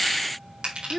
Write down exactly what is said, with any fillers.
you